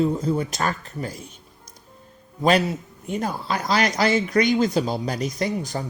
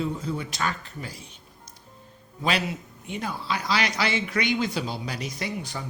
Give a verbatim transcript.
who, who attack me when, you know, I, I, I agree with them on many things. I'm